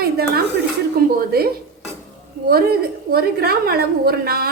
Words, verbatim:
இதெல்லாம் பிடிச்சிருக்கும் போது ஒரு ஒரு கிராம் அளவு ஒரு நாலு